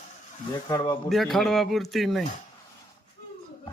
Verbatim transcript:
દેખાડવા પૂરતી દેખાડવા પૂરતી નહીં.